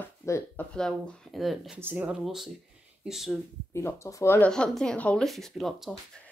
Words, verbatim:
a player in the different cinema will also used to be locked off. Well, I think the whole lift used to be locked off.